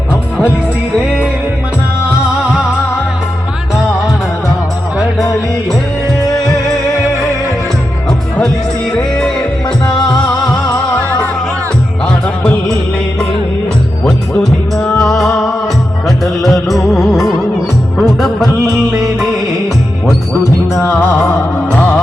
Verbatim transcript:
ಅಂಬಲಿಸಿ ರೇಮನ ಕಾಣದ ಕಡಲಿಗೆ ಅಂಬಲಿಸಿ ರೇಮನ ಕಾಣಬಲ್ಲೇನೆ ಒಂದು ದಿನ ಕಡಲನು ಋಣಬಲ್ಲೇನೆ ಒಂದು ದಿನ